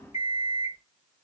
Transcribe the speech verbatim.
(no speech)